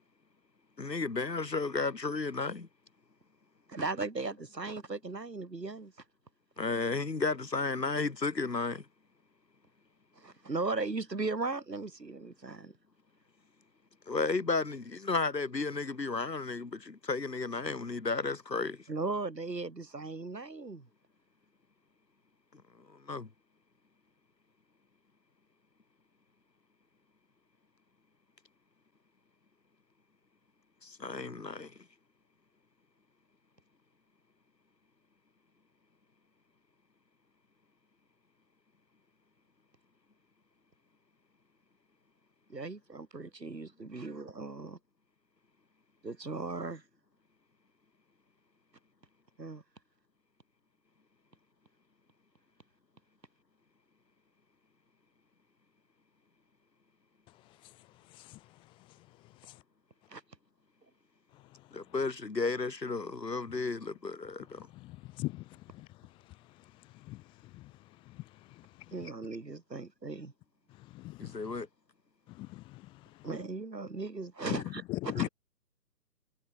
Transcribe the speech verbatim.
Nigga, damn sure got Trill name. Not like they got the same fucking name, to be honest. Man, he ain't got the same name. He took his name. No, they used to be around. Let me see. Let me find it. Well, he about, you know how that be a nigga be around a nigga, but you take a nigga name when he die, that's crazy. No, they had the same name. I don't know. Same name. Yeah, he from Pritchard. He used to be with uh, the tour. Yeah. Lil Buddy should gave that shit up. Whoever did, Lil Buddy, I don't. You know, niggas think they. You say what? Man, you know, niggas think